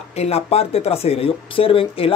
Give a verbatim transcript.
en la parte trasera. Y observen el